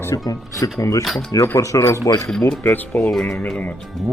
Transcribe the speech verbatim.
Секунд, секундочку. Я перший раз бачу бур п'ять з половиною міліметрів.